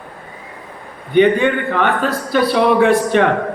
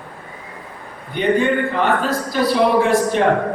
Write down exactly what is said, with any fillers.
ര്യതിർ ഹാസശ്ച ശോകശ്ച